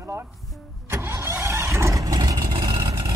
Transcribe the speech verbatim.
ร้อน